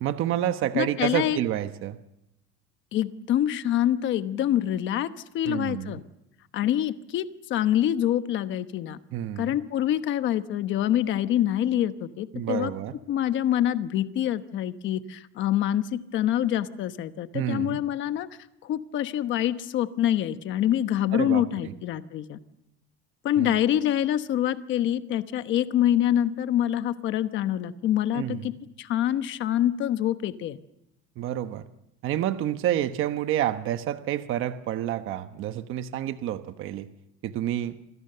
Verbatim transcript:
मग तुम्हाला मग सकाळी कसं त्याला फील एक व्हायचं? एकदम शांत, एकदम रिलॅक्स्ड फील व्हायचं हं. आणि इतकी चांगली झोप लागायची ना, कारण हं. पूर्वी काय व्हायचं, जेव्हा मी डायरी नाही लिहित होते, तर तेव्हा बरोबर. खूप माझ्या मनात भीती असायची, अ, मानसिक तणाव जास्त असायचा. तर त्यामुळे हं. मला ना खूप अशी वाईट स्वप्न यायची आणि मी अरे घाबरून बापरे! उठायची रात्रीच्या. पण हं. डायरी लिहायला सुरुवात केली, त्याच्या एक महिन्यानंतर मला हा फरक जाणवला, की मला आता हं. किती छान शांत झोप येतेय. बरोबर. आणि मग तुमच्या याच्यामुळे अभ्यासात काही फरक पडला का? जसं तुम्ही सांगितलं होतं पहिले, की तुम्ही